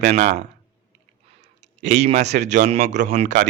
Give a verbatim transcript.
না। এই মাসের জন্মগ্রহণকারী